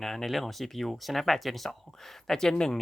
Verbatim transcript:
นะในเรื่องของ ซี พี ยู Snapdragon เจน สองแต่ Gen หนึ่ง